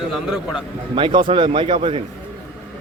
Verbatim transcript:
అందరూ కూడా మైక్ అవసరం లేదు, మైక్ ఆపరేషన్